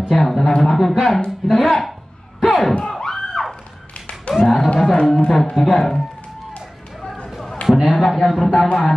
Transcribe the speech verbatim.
Ciao telah melakukan, kita lihat gol. Satu kosong untuk Tiger. Penembak yang pertama